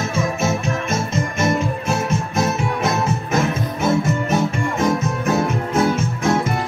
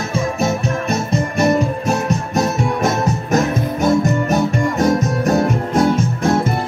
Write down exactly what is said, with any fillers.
(no speech)